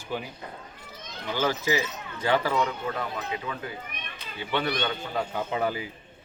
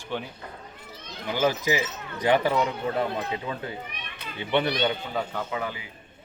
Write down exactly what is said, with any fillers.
తీసుకొని మళ్ళీ వచ్చే జాతర వరకు కూడా మాకు ఎటువంటి ఇబ్బందులు జరగకుండా కాపాడాలి